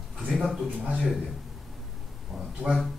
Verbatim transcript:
그 생각도 좀 하셔야 돼요. 어, 두 가지,